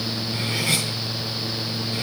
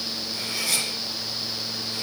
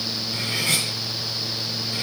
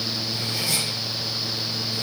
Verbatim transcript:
(no speech)